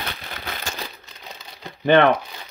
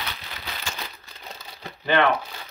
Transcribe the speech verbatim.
Now,